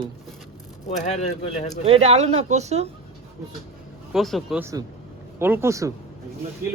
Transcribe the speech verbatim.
ও হ্যাঁ রে কইলে হ্যাঁ এটা আলু না কচু কচু কচু ওল কচু